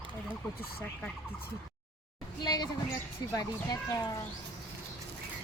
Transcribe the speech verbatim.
কচুর শাক কাটতেছি, লেগে যখন যাচ্ছি বাড়ি। টাকা